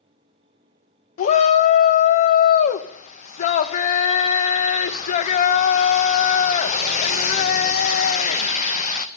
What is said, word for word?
Woo! Selfie sugar!